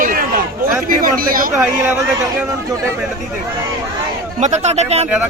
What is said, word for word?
SP ਬੰਦੇ ਕਿਉਂਕਿ high level ਤੇ ਚੱਲ ਗਏ, ਉਹਨਾਂ ਨੂੰ ਛੋਟੇ ਪਿੰਡ ਦੀ ਦੇ। ਮਤਲਬ ਤੁਹਾਡੇ ਕਹਿਣ